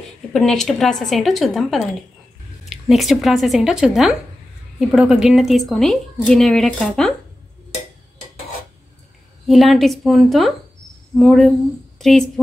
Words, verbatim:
ఇప్పుడు next process ఏంటో చూద్దాం పదండి. నెక్స్ట్ ప్రాసెస్ ఏంటో చూద్దాం. ఇప్పుడు ఒక గిన్నె తీసుకొని గిన్నె వేడెక్కాక ఇలాంటి స్పూన్తో మూడు త్రీ స్పూన్